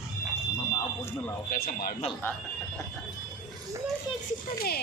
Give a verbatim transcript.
ನಮ್ಮ ನಾವು ಕೊಡ್ನಲ್ಲ ಅವಕಾಶ ಮಾಡನಲ್ಲ. ಸಿಗ್ತದೆ.